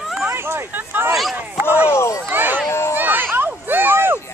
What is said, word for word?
Mike! Mike! Mike!